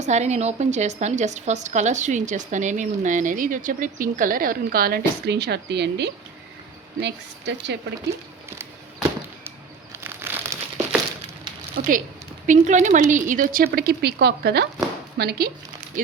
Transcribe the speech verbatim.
ఒకసారి నేను ఓపెన్ చేస్తాను. జస్ట్ ఫస్ట్ కలర్స్ చూపించేస్తాను ఏమేమి ఉన్నాయనేది. ఇది వచ్చేప్పటికి పింక్ కలర్, ఎవరికైనా కావాలంటే స్క్రీన్ షాట్ తీయండి. నెక్స్ట్ వచ్చేప్పటికి ఓకే పింక్లోనే మళ్ళీ ఇది వచ్చేప్పటికి పీకాక్ కదా మనకి.